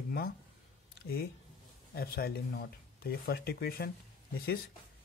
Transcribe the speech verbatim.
Sigma A epsilon not. तो ये first equation, this is